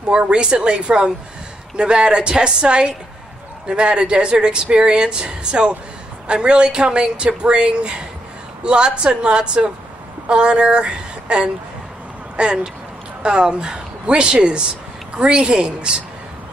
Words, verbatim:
more recently from Nevada Test Site, Nevada Desert Experience. So I'm really coming to bring lots and lots of honor and and um, wishes, greetings,